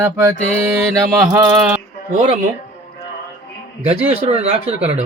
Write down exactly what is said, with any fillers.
గణపతే నమః. పూర్వము గజేశ్వరుని రాక్షసుడు కలడు.